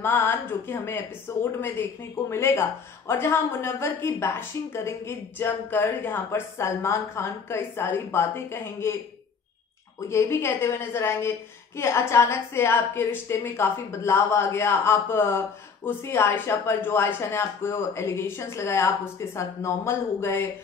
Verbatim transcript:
मान जो कि हमें एपिसोड में देखने को मिलेगा और जहां मुनव्वर की बैशिंग करेंगे जमकर। यहाँ पर सलमान खान कई सारी बातें कहेंगे, ये भी कहते हुए नजर आएंगे कि अचानक से आपके रिश्ते में काफी बदलाव आ गया, आप उसी आयशा पर जो आयशा ने आपको एलिगेशंस लगाया आप उसके साथ नॉर्मल हो गए